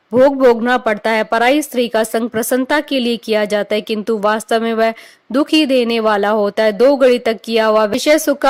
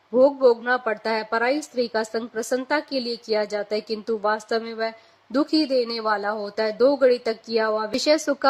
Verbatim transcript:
भोग भोगना पड़ता है। पराई स्त्री का संग प्रसन्नता के लिए किया जाता है, किंतु वास्तव में वह दुख ही देने वाला होता है। दो घड़ी तक किया हुआ विषय सुख का